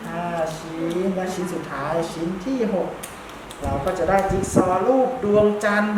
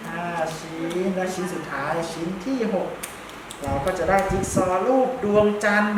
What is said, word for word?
ห้าชิ้นและชิ้นสุดท้ายชิ้นที่หกเราก็จะได้จิ๊กซอว์รูปดวงจันทร์